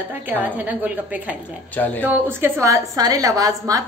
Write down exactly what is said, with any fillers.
था कि आज है ना गोलगप्पे खाए जाए, तो उसके सारे लवाजमात